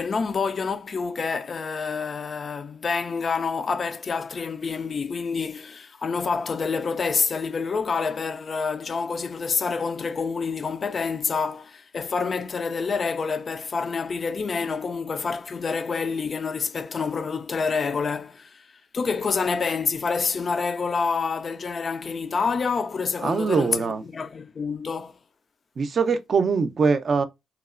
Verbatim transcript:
non vogliono più che eh, vengano aperti altri Airbnb, quindi hanno fatto delle proteste a livello locale per, eh, diciamo così, protestare contro i comuni di competenza e far mettere delle regole per farne aprire di meno, comunque far chiudere quelli che non rispettano proprio tutte le regole. Tu che cosa ne pensi? Faresti una regola del genere anche in Italia oppure secondo te non si può Allora, fare a quel punto? visto che comunque eh,